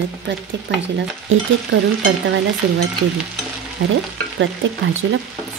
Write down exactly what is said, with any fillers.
प्रत्येक भाजीला एक एक करून परतवायला सुरुवात केली. अरे प्रत्येक भाजीला